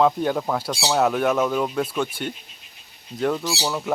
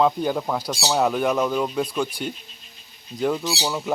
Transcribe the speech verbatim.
মাপি একটা পাঁচটার সময় আলো জ্বালা ওদের অভ্যেস করছি, যেহেতু কোনো